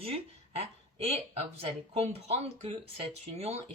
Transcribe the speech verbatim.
et vous allez comprendre que cette union est